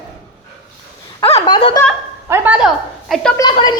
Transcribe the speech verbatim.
আমা বাঁধো তো, আরে বাঁধো, এই টোপলা করে